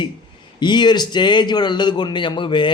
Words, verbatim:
ഈ ഒരു സ്റ്റേജ് ഇവിടെ ഉള്ളത് കൊണ്ട് നമുക്ക്